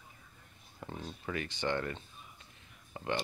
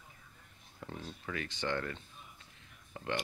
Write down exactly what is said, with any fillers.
I'm pretty excited about